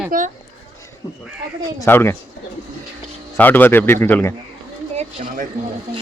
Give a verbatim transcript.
சாப்பிடுங்க. சாப்பிட்டு பார்த்து எப்படி இருக்குன்னு சொல்லுங்க.